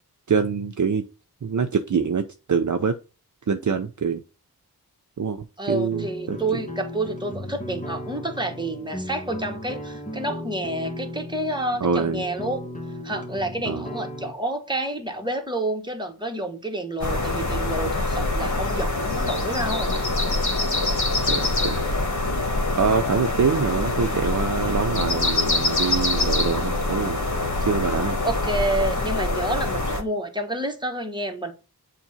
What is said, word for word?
trên kiểu như nó trực diện ở từ đầu bếp lên trên kiểu, đúng không Ừ, chứ? thì tôi gặp tôi thì tôi vẫn thích đèn ngỗng, tức là đèn mà sát vào trong cái cái nóc nhà, cái cái cái ờ, cái trần Ôi, nhà luôn, hoặc là cái đèn ngỗng ờ, ở chỗ cái đảo bếp luôn, chứ đừng có dùng cái đèn led, tại vì đèn led thật sự là không dọn nó có nổi đâu. ờ, khoảng một tiếng nữa tôi chạy qua đón bà đi ngồi được không? Ủa, chưa bà đã. Ok, nhưng mà nhớ là mình phải mua ở trong cái list đó thôi nha, mình